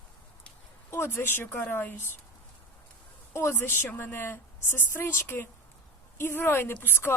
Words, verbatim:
От за що караюсь. От за що мене, сестрички, і в рай не пускають.